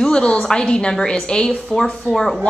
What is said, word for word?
Doolittle's I D number is A four four one.